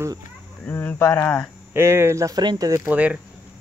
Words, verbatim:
para eh, la frente de poder